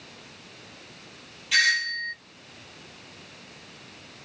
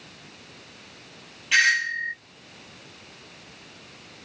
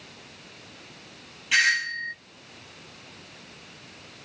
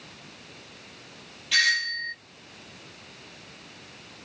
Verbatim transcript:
(no speech)